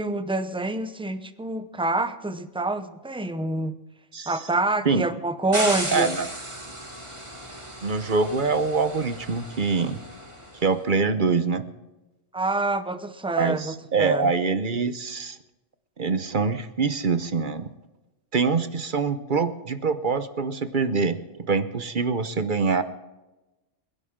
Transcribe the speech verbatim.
o desenho tinha, tipo, cartas e tal, não tem um ataque, Sim. alguma coisa? É, no jogo é o algoritmo que, que é o player dois, né? Ah, bota fé, Mas, bota é, fé. aí eles, eles são difíceis, assim, né? Tem uns que são pro, de propósito para você perder. Tipo, é impossível você ganhar